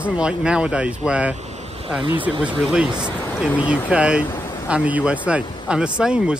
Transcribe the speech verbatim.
It wasn't like nowadays where uh, music was released in the U K and the U S A, and the same was